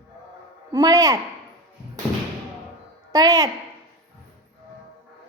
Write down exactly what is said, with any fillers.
मळ्यात, तळ्यात,